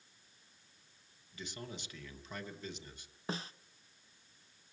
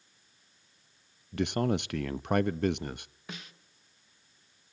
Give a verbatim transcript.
Dishonesty in private business.